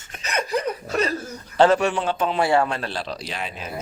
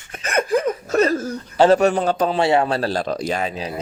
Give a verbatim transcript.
Ano pa yung mga pangmayaman na laro? Yan, yan.